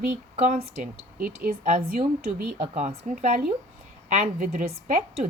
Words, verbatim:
be constant. It is assumed to be a constant value, and with respect to